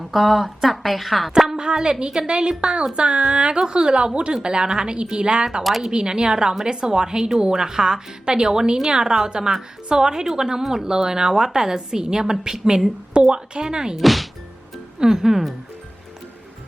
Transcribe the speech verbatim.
ก็จัดไปค่ะจำพาเลตนี้กันได้หรือเปล่าจ้าก็คือเราพูดถึงไปแล้วนะคะใน อี พี แรกแต่ว่า อี พี นั้นเนี่ยเราไม่ได้สวอตให้ดูนะคะแต่เดี๋ยววันนี้เนี่ยเราจะมาสวอตให้ดูกันทั้งหมดเลยนะว่าแต่ละสีเนี่ยมันพิกเมนต์ปัวแค่ไหนอือหือ